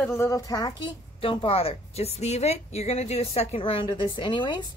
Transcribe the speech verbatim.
A little tacky, don't bother. Just leave it. You're going to do a second round of this anyways.